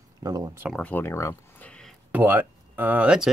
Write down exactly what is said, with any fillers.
Another one somewhere floating around. But uh, that's it.